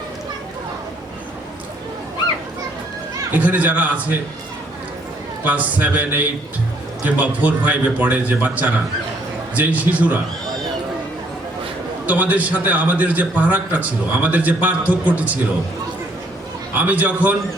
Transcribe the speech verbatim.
এখানে যারা আছে ক্লাস সেভেন এইট কিংবা ফোর ফাইভে পড়ে যে বাচ্চারা, যে শিশুরা, তোমাদের সাথে আমাদের যে পারাকটা ছিল, আমাদের যে পার্থক্যটি ছিল, আমি যখন